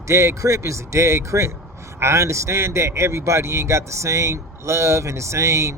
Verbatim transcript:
Dead Crip is a dead Crip. I understand that everybody ain't got the same love and the same